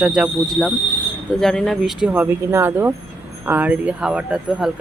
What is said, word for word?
যা বুঝলাম। তো জানি না বৃষ্টি হবে কি না আদৌ। আর এদিকে হাওয়াটা তো হালকা